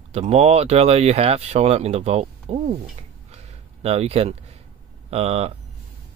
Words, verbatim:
the more dweller you have showing up in the vault, ooh, now you can uh,